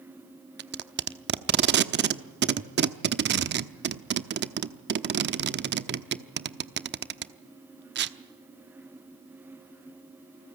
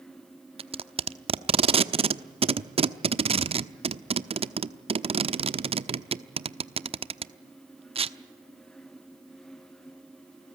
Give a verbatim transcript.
(no speech)